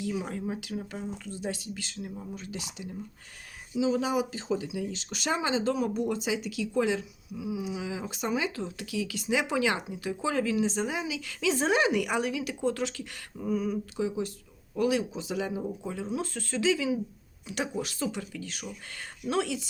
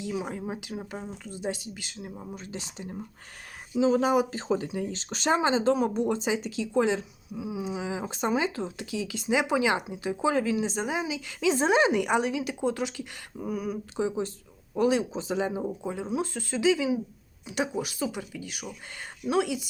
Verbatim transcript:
її маю. Метрів, напевно, тут з десять більше нема, може десять нема. Ну, вона от підходить на ліжко. Ще в мене вдома був оцей такий колір оксамиту, такий якийсь непонятний. Той колір, він не зелений. Він зелений, але він такого трошки такого якогось оливко-зеленого кольору. Ну, сюди він також супер підійшов. Ну, і ці